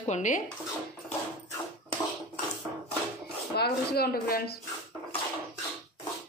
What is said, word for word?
వేసుకోండి, బాగా రుచిగా ఉంటుంది ఫ్రెండ్స్.